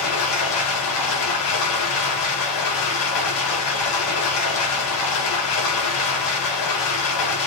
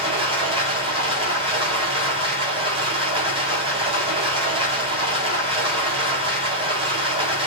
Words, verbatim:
(no speech)